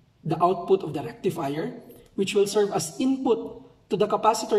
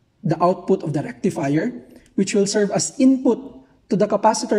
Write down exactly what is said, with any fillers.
the output of the rectifier, which will serve as input to the capacitor